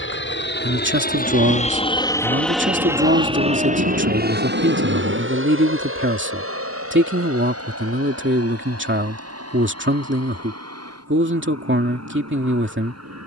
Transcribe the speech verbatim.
and a chest of drawers, and on the chest of drawers there was a tea tray with a painting on it of a lady with a parasol, taking a walk with a military-looking child who was trundling a hoop. Goes into a corner, keeping me with him,